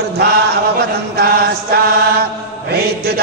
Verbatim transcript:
अवपतन्ताश्च वैद्युत